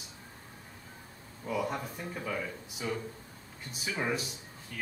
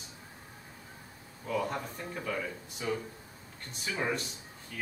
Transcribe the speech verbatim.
Well, have a think about it. So consumers